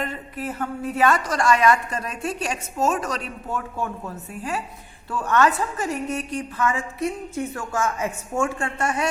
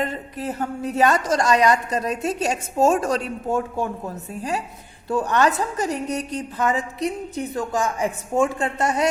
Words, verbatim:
कि हम निर्यात और आयात कर रहे थे कि एक्सपोर्ट और इंपोर्ट कौन कौन से हैं। तो आज हम करेंगे कि भारत किन चीज़ों का एक्सपोर्ट करता है